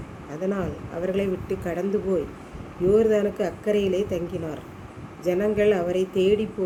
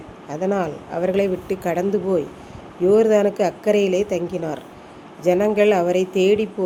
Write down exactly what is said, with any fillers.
அதனால் அவர்களை விட்டு கடந்து போய் யோர்தானுக்கு அக்கறையிலே தங்கினார். ஜனங்கள் அவரை தேடி போய்